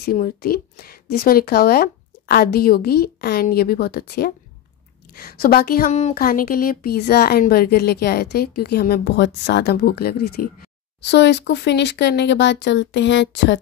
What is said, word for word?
सी मूर्ति जिसमें लिखा हुआ है आदि योगी, एंड ये भी बहुत अच्छी है। सो so, बाकी हम खाने के लिए पिज़्ज़ा एंड बर्गर लेके आए थे क्योंकि हमें बहुत ज़्यादा भूख लग रही थी। सो so, इसको फिनिश करने के बाद चलते हैं छत